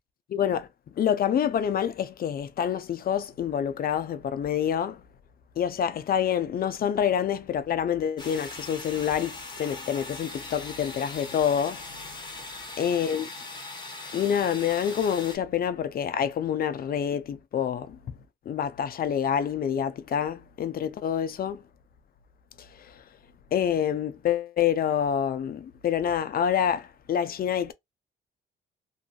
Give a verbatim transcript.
Y bueno, lo que a mí me pone mal es que están los hijos involucrados de por medio. Y o sea, está bien, no son re grandes, pero claramente tienen acceso a un celular y se me- te metes en TikTok y te enteras de todo. Eh, y nada, me dan como mucha pena porque hay como una re tipo batalla legal y mediática entre todo eso. Em, pero, pero nada, ahora la China y